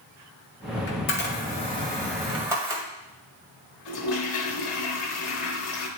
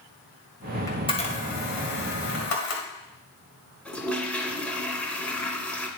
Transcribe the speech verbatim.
(no speech)